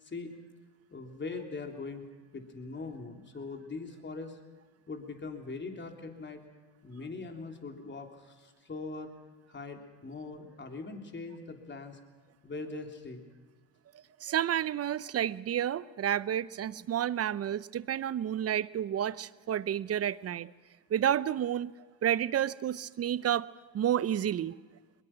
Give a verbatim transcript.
see where they are going with no moon. So these forests would become very dark at night. Many animals would walk slower, hide more, or even change the plants where they sleep. Some animals, like deer, rabbits, and small mammals, depend on moonlight to watch for danger at night. Without the moon, predators could sneak up more easily.